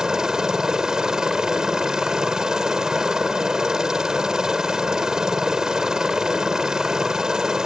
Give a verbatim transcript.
(no speech)